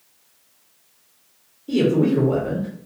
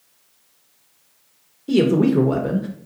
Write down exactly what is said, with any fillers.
E of the weaker weapon.